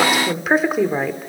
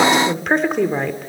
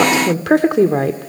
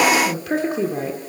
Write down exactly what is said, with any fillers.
When perfectly ripe,